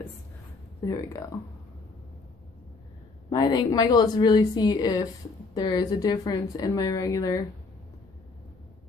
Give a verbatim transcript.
So here we go. My thing, my goal is to really see if there is a difference in my regular